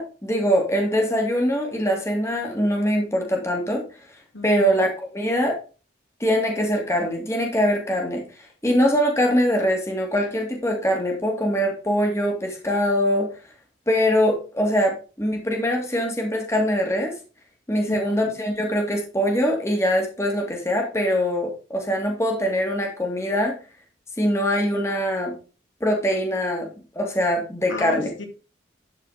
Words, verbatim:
Digo, el desayuno y la cena no me importa tanto, pero la comida tiene que ser carne, tiene que haber carne. Y no solo carne de res, sino cualquier tipo de carne. Puedo comer pollo, pescado, pero, o sea, mi primera opción siempre es carne de res. Mi segunda opción yo creo que es pollo y ya después lo que sea, pero, o sea, no puedo tener una comida si no hay una proteína, o sea, de Ah, carne. sí.